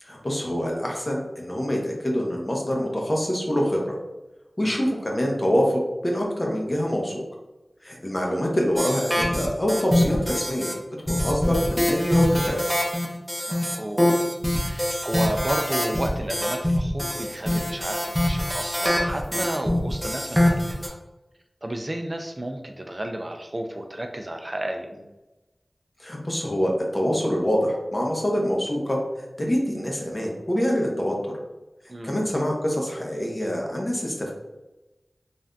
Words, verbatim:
بص، هو الأحسن إن هم يتأكدوا إن المصدر متخصص وله خبرة، ويشوفوا كمان توافق بين أكتر من جهة موثوقة. المعلومات اللي وراها أدلة أو توصيات رسمية بتكون أصدق من أي رد فعل. مفهوم. هو برضه وقت الأزمات الخوف بيخلي الإشاعات تنتشر أسرع حتى وسط الناس من معرفتها. طب إزاي الناس ممكن تتغلب على الخوف وتركز على الحقائق؟ بص، هو التواصل الواضح مع مصادر موثوقة ده بيدي الناس أمان وبيقلل التوتر. امم كمان سماع قصص حقيقية عن ناس استفادوا